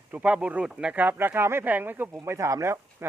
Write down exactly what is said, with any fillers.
สุภาพบุรุษนะครับราคาไม่แพงไหมก็ผมไปถามแล้ว